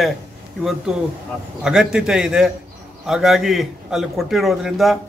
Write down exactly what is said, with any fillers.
ಇವತ್ತು ಅಗತ್ಯತೆ ಇದೆ. ಹಾಗಾಗಿ ಅಲ್ಲಿ ಕೊಟ್ಟಿರೋದ್ರಿಂದ